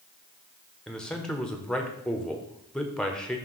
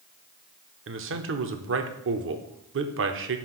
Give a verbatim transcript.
In the center was a bright oval, lit by a shaped